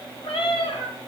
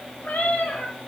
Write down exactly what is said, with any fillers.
(no speech)